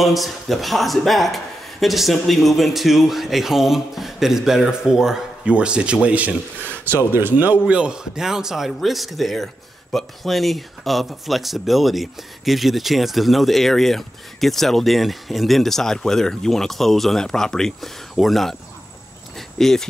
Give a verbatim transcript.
funds, deposit back, and just simply move into a home that is better for your situation. So there's no real downside risk there, but plenty of flexibility. Gives you the chance to know the area, get settled in, and then decide whether you want to close on that property or not. If